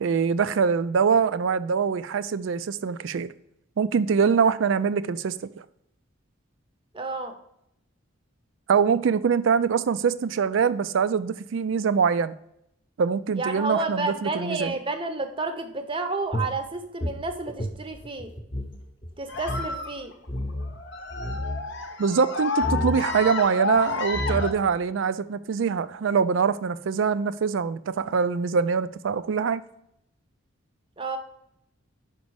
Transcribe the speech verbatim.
يدخل الدواء انواع الدواء ويحاسب زي سيستم الكاشير. ممكن تيجي لنا واحنا نعمل لك السيستم ده، اه او ممكن يكون انت عندك اصلا سيستم شغال بس عايزه تضيفي فيه ميزه معينه، فممكن تيجي يعني لنا هو واحنا نضيف ب- لك الميزه دي. بني بني التارجت بتاعه على سيستم الناس اللي تشتري فيه، تستثمر فيه. بالظبط، انت بتطلبي حاجه معينه وبتعرضيها علينا عايزه تنفذيها، احنا لو بنعرف ننفذها ننفذها ونتفق على الميزانيه ونتفق على كل حاجه. اه